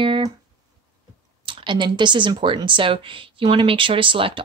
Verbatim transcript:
here. And then this is important. So you want to make sure to select